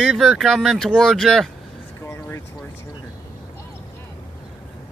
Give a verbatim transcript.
Beaver coming towards you. It's going right towards her.